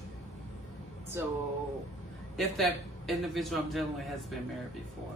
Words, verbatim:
So if that individual I'm dealing with has been married before.